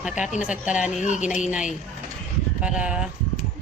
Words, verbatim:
Makati na sa tala ni ginahinay para